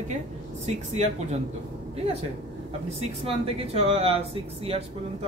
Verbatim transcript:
থেকে six year পর্যন্ত, ঠিক আছে? আপনি সিক্স মান্থ থেকে সিক্স ইয়ার্স পর্যন্ত